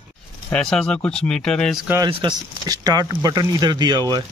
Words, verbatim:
ऐसा सा कुछ मीटर है इसका, और इसका स्टार्ट बटन इधर दिया हुआ है।